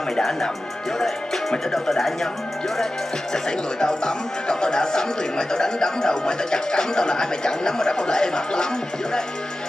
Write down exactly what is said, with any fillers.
Mày đã nằm vô đây, mày tới đâu tao đã nhắm vô đây, sẽ xảy người tao tắm, cậu tao đã sắm thuyền mày tao đánh đấm đầu mày tao chặt cắm, tao là ai mày chẳng nắm mà đã không lẽ em mặt lắm vô đây.